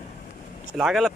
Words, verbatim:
लागला